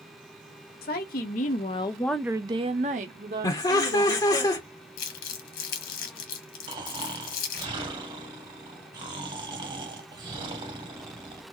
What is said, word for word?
Psyche, meanwhile, wandered day and night without a single